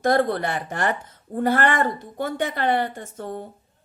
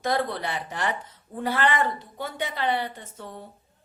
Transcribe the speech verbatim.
उत्तर गोलार्धात उन्हाळा ऋतू कोणत्या काळात असतो?